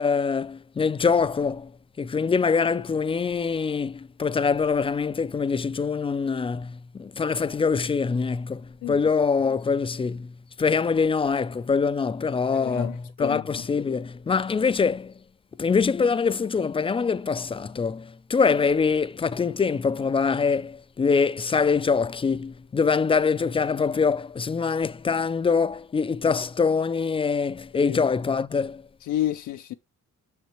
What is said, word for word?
eh, nel gioco e quindi magari alcuni potrebbero veramente, come dici tu, non eh, fare fatica a uscirne, ecco, quello, quello sì. Speriamo di no, ecco, quello no, però, però è possibile. Ma invece, invece di parlare del futuro, parliamo del passato. Tu avevi fatto in tempo a provare le sale giochi dove andavi a giocare proprio smanettando i, i tastoni e, e i joypad? Sì, sì, sì.